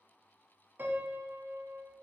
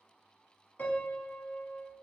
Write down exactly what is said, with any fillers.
(no speech)